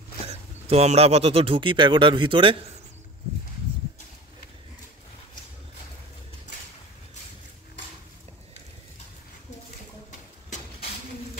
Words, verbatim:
তো আমরা আপাতত ঢুকি প্যাগোডার ভিতরে।